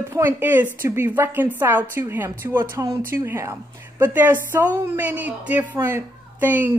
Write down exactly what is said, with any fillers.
The point is to be reconciled to him, to atone to him. But there's so many different things